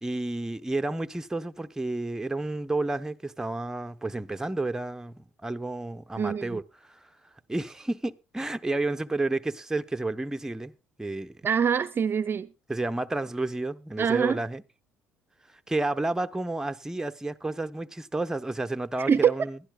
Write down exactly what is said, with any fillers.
Y, y era muy chistoso porque era un doblaje que estaba pues empezando, era algo Ujú. amateur. Y, y había un superhéroe que es el que se vuelve invisible, que, Ajá, sí, sí, sí. que se llama Translúcido en ese Ajá. doblaje, que hablaba como así, hacía cosas muy chistosas. O sea, se notaba que era un,